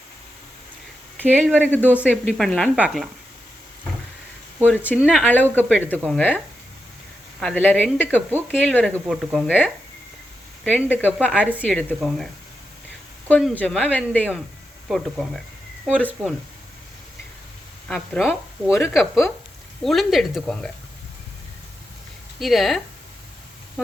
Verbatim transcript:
கேழ்வரகு தோசை எப்படி பண்ணலான்னு பார்க்கலாம். ஒரு சின்ன அளவு கப் எடுத்துக்கோங்க. அதில் ரெண்டு கப்பு கேழ்வரகு போட்டுக்கோங்க. ரெண்டு கப்பு அரிசி எடுத்துக்கோங்க. கொஞ்சமாக வெந்தயம் போட்டுக்கோங்க, ஒரு ஸ்பூன். அப்புறம் ஒரு கப்பு உளுந்து எடுத்துக்கோங்க. இதை